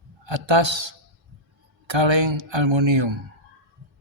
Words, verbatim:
Atas kaleng aluminium